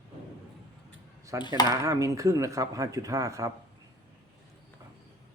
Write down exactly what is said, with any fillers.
สันจะหนาห้ามิลครึ่งนะครับห้าจุดห้าครับ